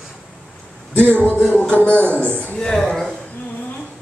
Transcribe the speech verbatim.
did what they were commanded. Yeah.